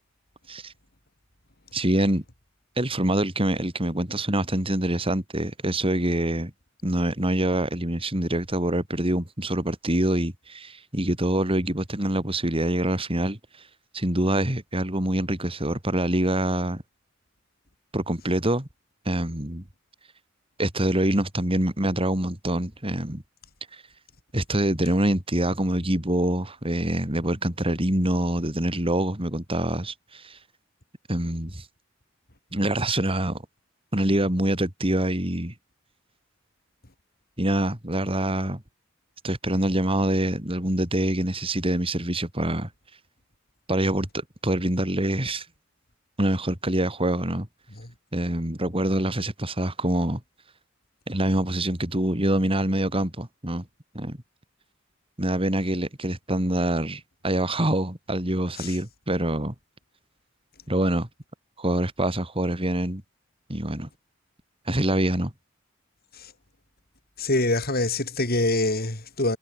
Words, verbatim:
Si bien el formato el que me, el que me cuenta suena bastante interesante, eso de que no, no haya eliminación directa por haber perdido un solo partido y, y que todos los equipos tengan la posibilidad de llegar a la final, sin duda es, es algo muy enriquecedor para la liga por completo. Em, Esto de los himnos también me me atrae un montón. Em, esto de tener una identidad como equipo, eh, de poder cantar el himno, de tener logos, me contabas. Em, la verdad suena una liga muy atractiva y, y nada, la verdad estoy esperando el llamado de, de algún D T que necesite de mis servicios para, para yo porta- poder brindarles una mejor calidad de juego, ¿no? Em, recuerdo las veces pasadas como en la misma posición que tú, yo dominaba el medio campo, ¿no? Em, Me da pena que, el que el estándar haya bajado al yo salir, pero, pero bueno, jugadores pasan, jugadores vienen y bueno, así es la vida, ¿no? Sí, déjame decirte que tu